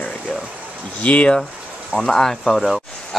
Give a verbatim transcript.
There we go. Yeah, on the iPhoto.